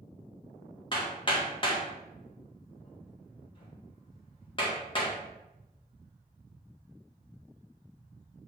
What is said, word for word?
(no speech)